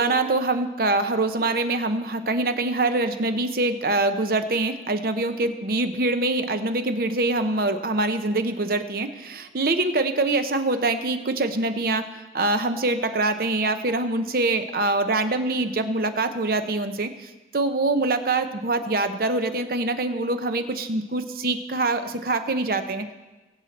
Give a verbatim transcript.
रोज़ाना तो हम क रोज़मर्रे में हम ह कहीं न कहीं हर अजनबी से अ, गुज़रते हैं। अजनबियों के बी भीड़ में ही अजनबी की भीड़ से ही हम हमारी ज़िंदगी गुज़रती है। लेकिन कभी-कभी ऐसा होता है कि कुछ अजनबियाँ अ, हमसे टकराते हैं या फिर हम उनसे अ, रैंडमली जब मुलाकात हो जाती है उनसे, तो वो मुलाकात बहुत यादगार हो जाती है। कहीं न कहीं वो लोग हमें कुछ कुछ सीखा सिखा के भी जाते हैं।